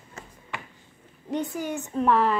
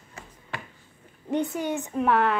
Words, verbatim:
This is my